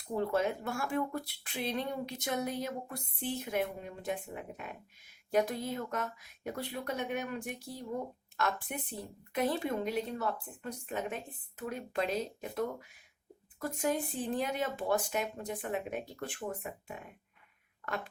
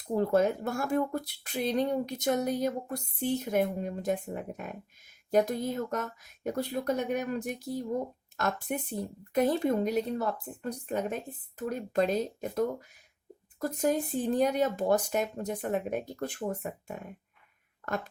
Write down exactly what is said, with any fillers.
School college, वहाँ भी वो कुछ ट्रेनिंग उनकी चल रही है, वो कुछ सीख रहे होंगे, मुझे ऐसा लग रहा है। या तो ये होगा, या कुछ लोग का लग रहा है मुझे कि वो आपसे सी कहीं भी होंगे, लेकिन वो आपसे मुझे लग रहा है कि थोड़े बड़े, या तो कुछ सही सीनियर या बॉस टाइप, मुझे ऐसा लग रहा है कि कुछ हो सकता है। आप